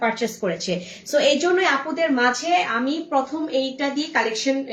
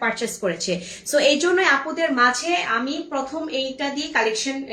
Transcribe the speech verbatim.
Purchase করেছে। So এই জন্যই আপুদের মাঝে আমি প্রথম এইটা দিয়ে কালেকশন